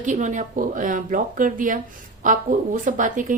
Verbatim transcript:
कि उन्होंने आपको ब्लॉक कर दिया, आपको वो सब बातें कही